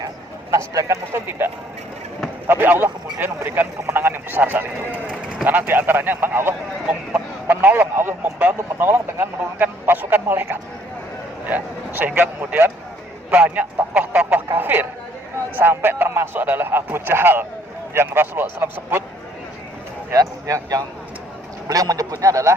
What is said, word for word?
Nah, sedangkan Muslim tidak. Tapi Allah kemudian memberikan kemenangan yang besar saat itu. Karena di antaranya memang Allah menolong, Allah membantu menolong dengan menurunkan pasukan malaikat. Ya, sehingga kemudian banyak tokoh-tokoh kafir sampai termasuk adalah Abu Jahal yang Rasulullah shallallahu alaihi wasallam sebut, ya, yang, yang beliau menyebutnya adalah